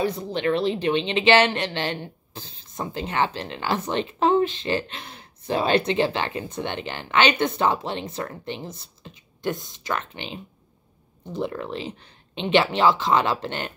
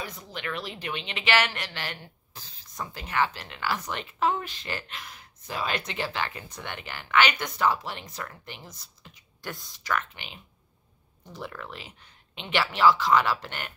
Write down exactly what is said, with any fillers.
I was literally doing it again, and then something happened, and I was like, oh shit. So I have to get back into that again. I have to stop letting certain things distract me, literally, and get me all caught up in it.